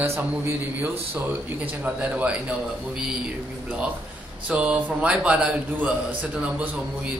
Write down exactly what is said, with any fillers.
some movie reviews, so you can check out that in our movie review blog. So for my part, I will do a certain numbers of movie